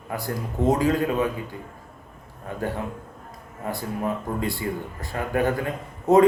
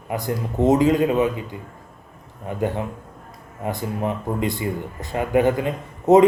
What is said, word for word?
ആ സിനിമ കോടികൾ ചിലവാക്കിയിട്ട് അദ്ദേഹം ആ സിനിമ പ്രൊഡ്യൂസ് ചെയ്തത്. പക്ഷേ അദ്ദേഹത്തിന് കോടി